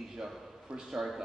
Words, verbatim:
For startup.